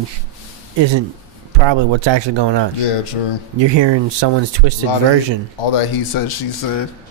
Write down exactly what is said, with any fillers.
isn't probably what's actually going on. Yeah, true. You're hearing someone's twisted version. Of, all that he said, she said.